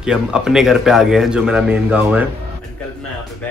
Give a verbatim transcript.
कि हम अपने घर पे आ गए हैं, जो मेरा मेन गाँव है। कल्पना यहाँ पे